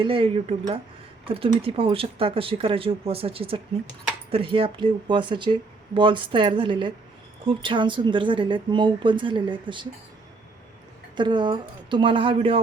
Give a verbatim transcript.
यूट्यूबला, तर तुम्ही ती पाहू शकता कशी करायची उपवासाची चटणी। तर हे आपले उपवासाचे बॉल्स तयार झालेले आहेत, खूप छान सुंदर झालेले आहेत, मऊ पण झालेले आहेत असे। तर तुम्हाला हा व्हिडिओ